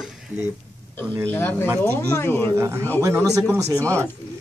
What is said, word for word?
le, con el martillillo. Ajá, bueno, no sé cómo se llamaba.